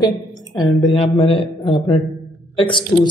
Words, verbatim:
okay, and यहाँ पर मैंने अपने टेक्स्ट टूल